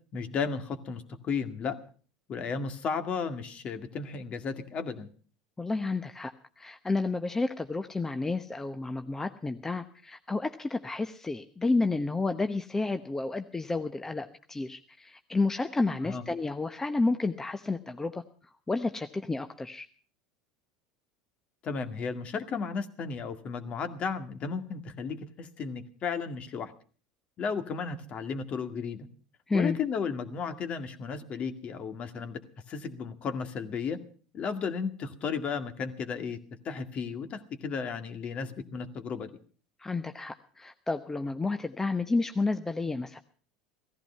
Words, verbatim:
مش دايمًا خط مستقيم لأ، والأيام الصعبة مش بتمحي إنجازاتِك أبدًا. والله عندك حق. أنا لما بشارك تجربتي مع ناس أو مع مجموعات من الدعم أوقات كده بحس دايما إن هو ده بيساعد وأوقات بيزود القلق بكتير. المشاركة مع ناس أها. تانية هو فعلا ممكن تحسن التجربة ولا تشتتني أكتر؟ تمام، هي المشاركة مع ناس تانية أو في مجموعات دعم ده ممكن تخلّيكِ تحسّي إنِّك فعلًا مش لوحدِك، لأ وكمان هتتعلّمي طرق جديدة، هم. ولكن لو المجموعة كده مش مناسبة ليكِ أو مثلًا بتحسّسِك بمقارنة سلبية، الأفضل إن أنتِ تختاري بقى مكان كده إيه، ترتاحي فيه وتاخدي كده يعني اللي يناسبِك من التجربة دي. عندك حق. طب ولو مجموعة الدعم دي مش مناسبة ليا مثلا،